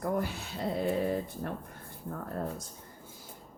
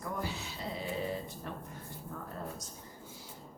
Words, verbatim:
Go ahead. Nope, not those.